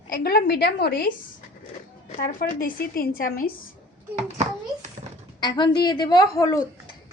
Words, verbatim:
এগুলো মিডিয়াম মরিচ, তারপরে দিছি তিন চামচ। এখন দিয়ে দেব হলুদ।